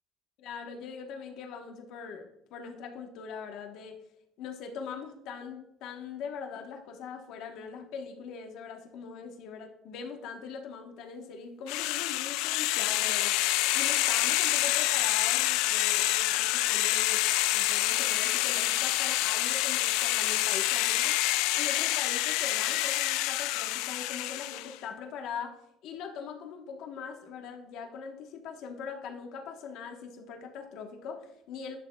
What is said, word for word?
Claro, yo digo también que va mucho por, por nuestra cultura, ¿verdad? De, no sé, tomamos tan, tan de verdad las cosas afuera, al menos las películas y eso, ¿verdad? Así como vos decís, ¿verdad? Vemos tanto y lo tomamos tan en serio, y como que es muy superficial, ¿verdad? Y no estamos tampoco preparados eh, en cuestiones de psicológicas para algo como esto acá en el país, realmente. En otros países se dan cosas catastróficas y como que la gente está preparada y lo toma como un poco más, ¿verdad? Ya con anticipación, pero acá nunca pasó nada así súper catastrófico, ni el